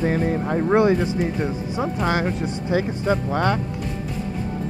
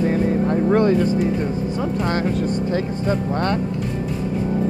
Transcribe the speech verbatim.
understanding. I really just need to sometimes just take a step back